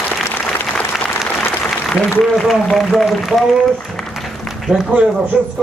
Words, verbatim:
Dziękuję Wam, Wam za wytrwałość. Dziękuję za wszystko.